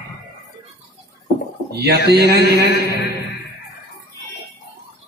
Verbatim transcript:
Yatinan